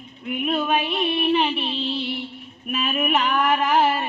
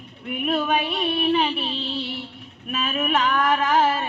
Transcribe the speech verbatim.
విలువైనది నరులారా